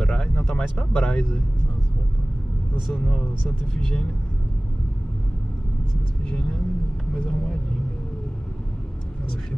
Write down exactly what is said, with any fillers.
Braz, não, tá mais pra Braz, velho. Nossa, no Santa Efigênia. Santa Efigênia é mais arrumadinho. Nossa,